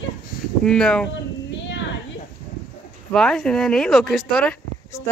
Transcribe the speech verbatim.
Não. Vai, você não é nem louco, estoura.